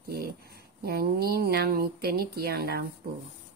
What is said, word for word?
Okay. Yang ni enam meter ni tiang lampu.